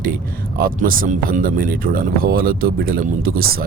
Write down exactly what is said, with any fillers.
ఆత్మ సంబంధమైనటువంటి అనుభవాలతో బిడ్డల ముందుకు సాగి